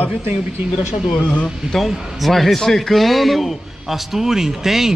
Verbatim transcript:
Tem o biquinho engraxador. Uhum. Então, vai ressecando. As Touring tem